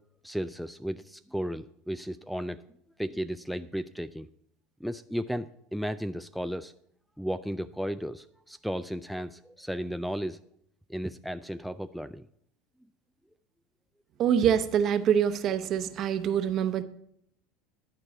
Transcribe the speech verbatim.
Celsius with its coral, which is on a facade, is like breathtaking. Means you can imagine the scholars walking the corridors, scrolls in hands, studying the knowledge in this ancient hub of learning. Oh, yes, the Library of Celsus. I do remember.